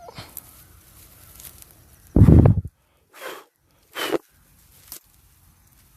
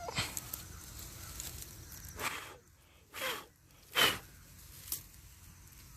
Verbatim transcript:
(no speech)